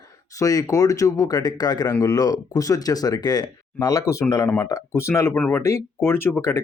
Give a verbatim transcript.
So ఈ కోడి చూపు కటిక్కాకి రంగుల్లో కుసు వచ్చేసరికి నల్ల కుసు ఉండాలన్నమాట. కుసు నలుపు బట్టి కోడి చూపు కటిక్